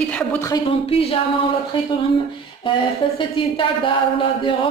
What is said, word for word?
تحبوا تخيطوا بيجامه ولا تخيطوا لهم فساتين تاع الدار ولا دي